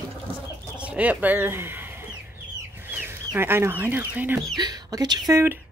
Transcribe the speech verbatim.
Stay up there. All right, I know, I know, I know. I'll get your food.